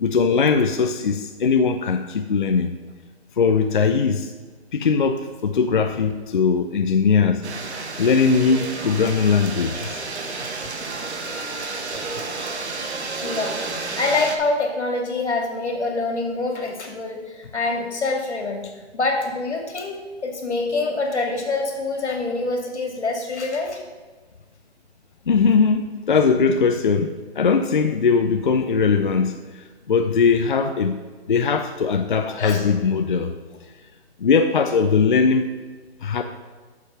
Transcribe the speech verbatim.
With online resources, anyone can keep learning. From retirees picking up photography to engineers learning new programming language. Yeah, I like how technology has made a learning more flexible and self-driven. But do you think it's making a traditional schools and universities less relevant? That's a great question. I don't think they will become irrelevant, but they have a they have to adapt hybrid model where part of the learning hap-